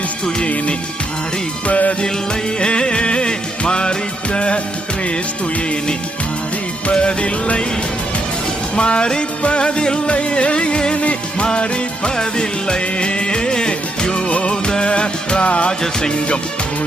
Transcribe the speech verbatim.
கிறிஸ்துயினி மரிப்பதில்லையே, மரித்த கிறிஸ்துயினி மரிப்பதில்லை, மரிப்பதில்லையே, இனி மரிப்பதில்லை. யூத ராஜசிங்கம்